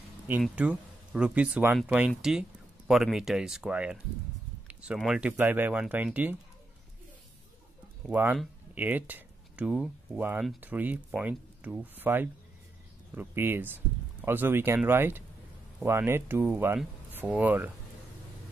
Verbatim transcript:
into rupees one twenty per meter square. So multiply by one twenty, one eight two one three point two five rupees. Also we can write one eight two one four.